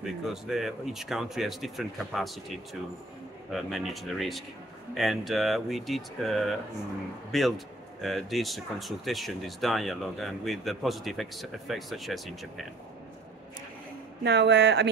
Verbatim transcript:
because they, each country has different capacity to uh, manage the risk. And uh, we did uh, build uh, this consultation, this dialogue, and with the positive effects such as in Japan. Now, uh, I mean,